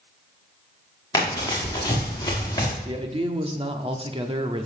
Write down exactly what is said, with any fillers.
The idea was not altogether original.